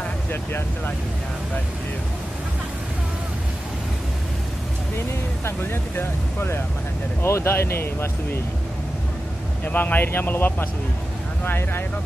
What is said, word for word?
Kejadian selanjutnya banjir. Ini tanggulnya tidak jebol ya Mas Anjar? Oh, enggak ini Mas Dwi. Emang airnya meluap Mas Dwi. Anu air air